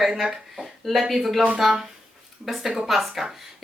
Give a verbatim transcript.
Jednak lepiej wygląda bez tego paska.